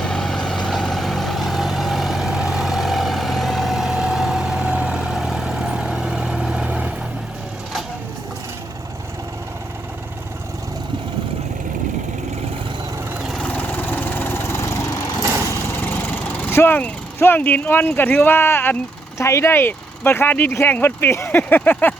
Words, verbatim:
ช่วงช่วงดินอ่อนก็ถือว่าอันไถได้บัดคาดินแข็งพอดปี